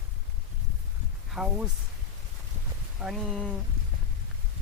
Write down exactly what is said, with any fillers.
हा ऊस आणि